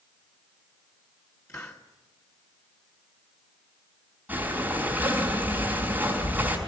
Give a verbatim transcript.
(no speech)